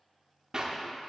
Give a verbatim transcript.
(no speech)